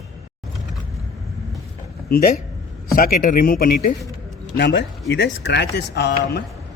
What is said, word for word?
இந்த சாக்கெட்டை ரிமூவ் பண்ணிவிட்டு நம்ம இதை ஸ்க்ராச்சஸ் ஆகாமல்